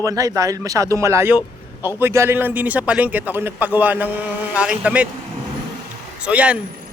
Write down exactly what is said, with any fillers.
One High dahil masyadong malayo. Ako po'y galing lang din sa palengke at ako nagpagawa ng aking damit. So yan,